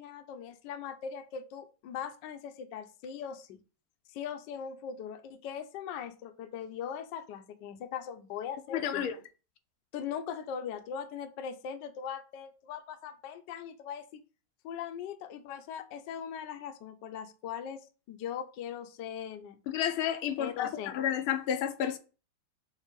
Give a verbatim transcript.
anatomía es la materia que tú vas a necesitar sí o sí, sí o sí en un futuro. Y que ese maestro que te dio esa clase, que en ese caso voy a hacer... Tú nunca se te va a olvidar, tú lo vas a tener presente, tú vas a, tener, tú vas a pasar veinte años y tú vas a decir, fulanito, y por eso esa es una de las razones por las cuales yo quiero ser... Tú quieres ser importante de, esa, de esas personas.